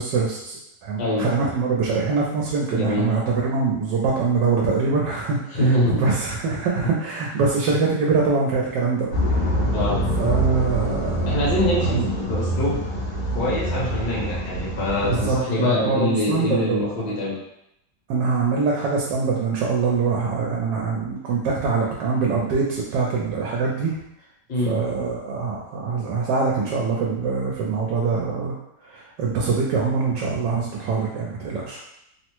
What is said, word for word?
خدمات الموارد البشريه هنا في مصر يمكن احنا معتبرينهم ضباط امن دوله تقريبا بس بس الشركات الكبيره طبعا فيها الكلام ده. اه ف... احنا عايزين نمشي باسلوب كويس عشان ننجح يعني، فتنصح لي بقى ايه اللي اللي المفروض يتعمل؟ انا هعمل لك حاجه ستاندرد ان شاء الله، اللي هو انا كونتاكت على كمان بالابديتس بتاعت الحاجات دي، فهساعدك ان شاء الله في في الموضوع ده. انت صديقي يا عمر، ان شاء الله هظبطها لك يعني، ما تقلقش.